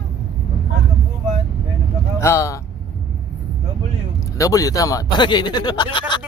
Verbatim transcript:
Ah. W. W tama. Palagay din.